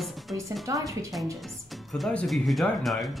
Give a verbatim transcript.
recent dietary changes. For those of you who don't know,